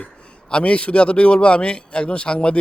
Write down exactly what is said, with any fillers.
আমি শুধু এতটুকু বলবো, আমি একজন সাংবাদিক।